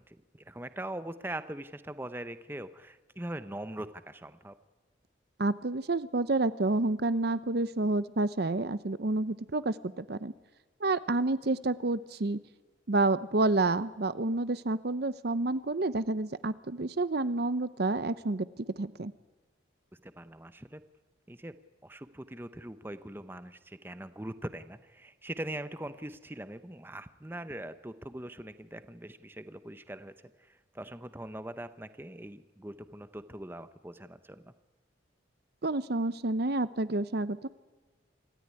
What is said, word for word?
ঠিক এরকম একটা অবস্থায় আত্মবিশ্বাসটা বজায় রেখেও কিভাবে নম্র থাকা সম্ভব? আত্মবিশ্বাস বজায় রাখতে অহংকার না করে সহজ ভাষায় আসলে অনুভূতি প্রকাশ করতে পারেন। আর আমি চেষ্টা করছি বা বলা বা অন্যদের সাফল্য সম্মান করলে দেখা যায় যে আত্মবিশ্বাস আর নম্রতা একসঙ্গে টিকে থাকে। বুঝতে পারলাম। আসলে এই যে অসুখ প্রতিরোধের উপায়গুলো মানুষ যে কেন গুরুত্ব দেয় না, সেটা নিয়ে আমি একটু কনফিউজ ছিলাম এবং আপনার আ তথ্যগুলো শুনে কিন্তু এখন বেশ বিষয়গুলো পরিষ্কার হয়েছে। তো অসংখ্য ধন্যবাদ আপনাকে এই গুরুত্বপূর্ণ তথ্যগুলো আমাকে বোঝানোর জন্য। কোনো সমস্যা নাই। আপনাকেও স্বাগতম।